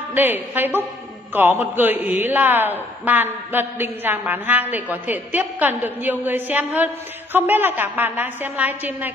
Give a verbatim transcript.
để Facebook có một gợi ý là bạn bật định dạng bán hàng để có thể tiếp cận được nhiều người xem hơn. Không biết là các bạn đang xem livestream này